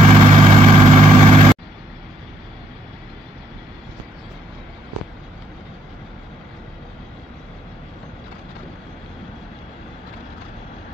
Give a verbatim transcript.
(no speech)